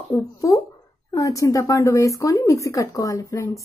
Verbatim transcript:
ఉప్పు చింతపండు వేసుకొని మిక్సీ కట్టుకోవాలి ఫ్రెండ్స్.